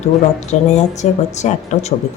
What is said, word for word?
তো রথ ট্রেনে যাচ্ছে করছে, একটাও ছবি